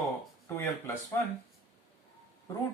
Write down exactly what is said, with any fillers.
So two L plus one root